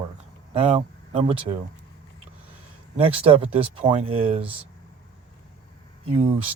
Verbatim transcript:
work. Now, number two. Next step at this point is you